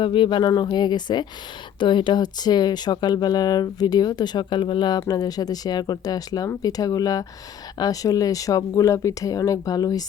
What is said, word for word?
সবই বানানো হয়ে গেছে। তো এটা হচ্ছে সকালবেলার ভিডিও। তো সকালবেলা আপনাদের সাথে শেয়ার করতে আসলাম। পিঠাগুলা আসলে সবগুলা পিঠাই অনেক ভালো হয়েছে।